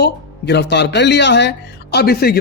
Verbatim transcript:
गिरफ्तार कर लिया है। अब इसे